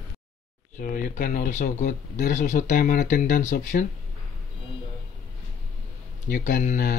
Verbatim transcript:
So you can also go, there is also time and attendance option. You can uh,